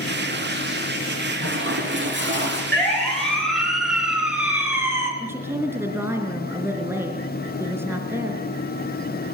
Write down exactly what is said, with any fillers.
When she came into the drawing room a little late, he was not there.